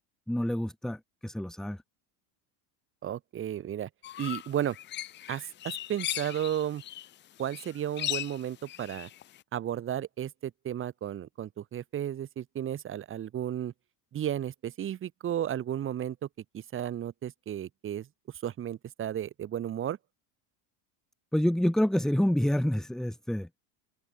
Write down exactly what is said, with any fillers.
no le gusta que se los haga. Okey, mira. Y bueno, ¿has has pensado cuál sería un buen momento para abordar este tema con con tu jefe? Es decir, ¿tienes al algún día en específico, algún momento que quizá notes que que es usualmente está de de buen humor? Pues yo yo creo que sería un viernes, este